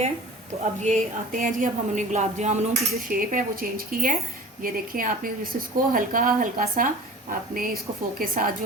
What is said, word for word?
है। तो अब ये आते हैं जी, अब हमने गुलाब जामुनों की जो शेप है वो चेंज की है। ये देखिए आपने इसको हल्का हल्का सा आपने इसको फोक के साथ जो